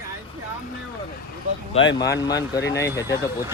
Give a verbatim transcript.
ભાઈ માંડ માંડ કરીને અહીં હેઠે તો પહોંચી